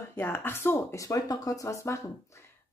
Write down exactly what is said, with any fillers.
Ja, ach so, ich wollte noch kurz was machen.